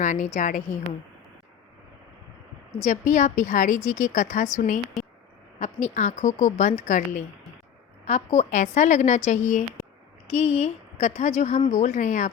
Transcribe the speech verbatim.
सुनाने जा रही हूँ। जब भी आप बिहारी जी की कथा सुने, अपनी आँखों को बंद कर लें। आपको ऐसा लगना चाहिए कि ये कथा जो हम बोल रहे हैं आप